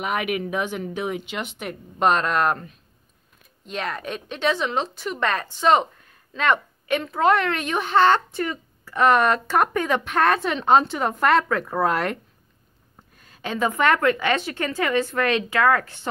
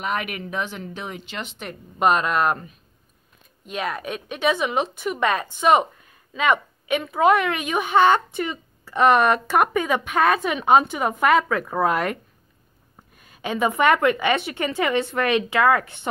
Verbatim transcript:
lighting doesn't do it justice, but um, yeah, it, it doesn't look too bad. So now embroidery, you have to uh, copy the pattern onto the fabric, right? And the fabric, as you can tell, is very dark. So